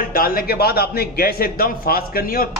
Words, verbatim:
डालने के बाद आपने गैस एकदम फास्ट करनी है और